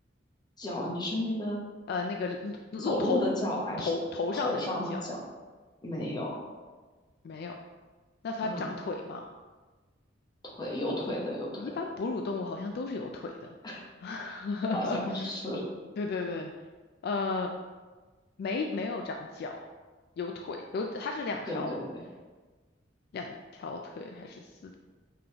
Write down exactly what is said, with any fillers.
脚，你是那个呃，那个走路的头脚还是头头上头的那个脚？上的脚？没有，没有。那它长嗯，腿吗？腿有腿的，有腿的，一般哺乳动物好像都是有腿的。好像是。对对对，呃，没没有长脚，有腿，有它是两对对条对，两条腿还是四？